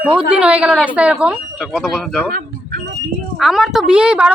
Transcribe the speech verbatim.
বহুত দিন হয়ে গেল রাস্তা এরকম। কত বছর যাবো? আমার তো বিয়েই বারো